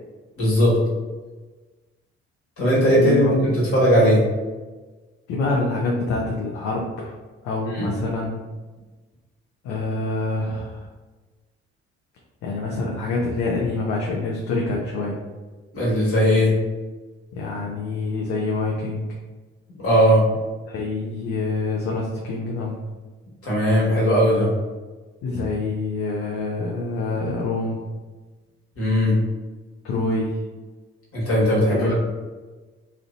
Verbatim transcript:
بالظبط. طب انت ايه تاني ممكن تتفرج عليه؟ في بقى الحاجات بتاعة الحرب، او مم. مثلا آه يعني مثلا الحاجات اللي هي قديمة بقى شوية، هيستوريكال شوية. اللي زي ايه؟ يعني زي فايكنج، اه. زي ذا لاست كينجدم، تمام، حلو قوي ده. زي آه، روم، امم. تروي. انت انت بتحب الحاجات